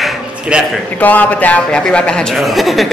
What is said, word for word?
Let's get after it. Ikaw ang apat na happy. Happy, happy, happy.